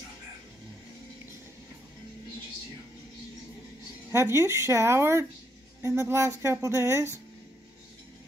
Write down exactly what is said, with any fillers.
Have you showered in the last couple days?